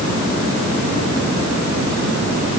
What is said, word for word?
(no speech)